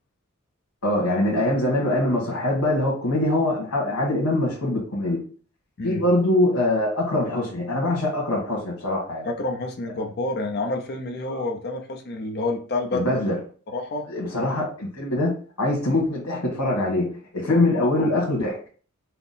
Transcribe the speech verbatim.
اه يعني من ايام زمان وايام المسرحيات بقى اللي هو الكوميدي، هو مح- عادل امام مشهور بالكوميديا. في امم. برضو آه، اكرم حسني، انا بعشق اكرم حسني بصراحه يعني. اكرم حسني جبار يعني، عمل فيلم ليه هو وتامر حسني اللي هو بتاع البدله ده البدله، بصراحه. بصراحه الفيلم ده عايز تموت من الضحك اتفرج عليه، الفيلم من اوله لاخره ضحك.